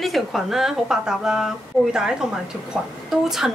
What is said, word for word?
呢條裙咧好百搭啦，背帶同埋條裙都襯